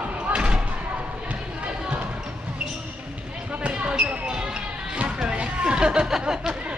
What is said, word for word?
Kaverit toisella puolella. Näköinen.